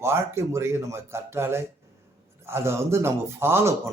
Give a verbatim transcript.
வாழ்க்கை முறையை நம்ம கற்றாலே அதை வந்து நம்ம ஃபாலோ பண்ணணும்.